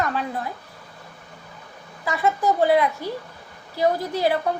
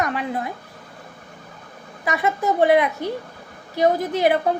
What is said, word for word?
আমার নয়। তা সত্ত্বেও বলে রাখি, কেউ যদি এরকম